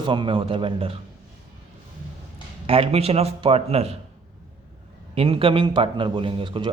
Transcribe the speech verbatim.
Form में होता है vendor. Admission of partner, incoming partner बोलेंगे इसको, जो